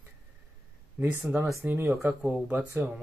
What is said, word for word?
Nisam danas snimio kako ubacujemo